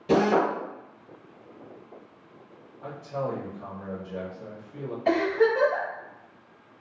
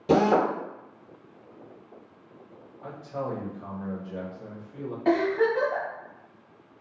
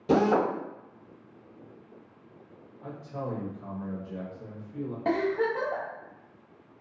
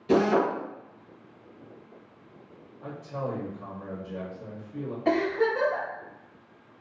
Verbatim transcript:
I tell you, Comrade Jackson, I feel